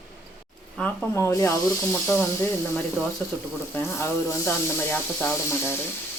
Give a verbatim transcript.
ஆப்பம் மாவுலேயே அவருக்கு மட்டும் வந்து இந்த மாதிரி தோசை சுட்டு கொடுப்பேன். அவர் வந்து அந்த மாதிரி ஆப்பம் சாப்பிட மாட்டார்.